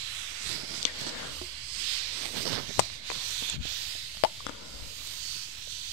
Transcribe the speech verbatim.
(no speech)